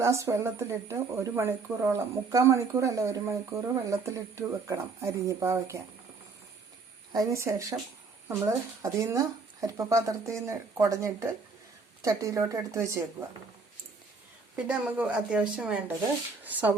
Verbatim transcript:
Glass വെള്ളത്തിലിട്ട് ഒരു മണിക്കൂറോളം, മുക്കാൽ മണിക്കൂറല്ല ഒരു മണിക്കൂർ വെള്ളത്തിലിട്ട് വെക്കണം അരിഞ്ഞ് പാവയ്ക്കാൻ. അതിന് ശേഷം നമ്മൾ അതിൽ നിന്ന് അരിപ്പപാത്രത്തിൽ നിന്ന് കുടഞ്ഞിട്ട് ചട്ടിയിലോട്ട് എടുത്ത് വെച്ചേക്കുക. പിന്നെ നമുക്ക് അത്യാവശ്യം വേണ്ടത് സവ